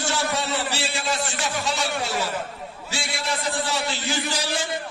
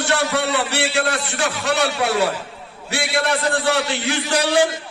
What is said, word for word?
Pallon, bu ikkalasi juda halol pallon. Bu ikkalasini zoti yuz dollar.